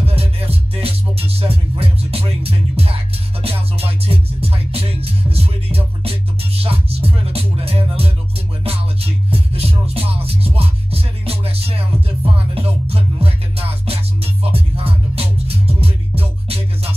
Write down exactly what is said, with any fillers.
In Amsterdam, smoking seven grams of green, then you pack a thousand white teens and tight jeans. It's really unpredictable shots, critical to analytical analogy. Insurance policies, why? He said he know that sound and then find a note. Couldn't recognize, blast him the fuck behind the ropes. Too many dope niggas I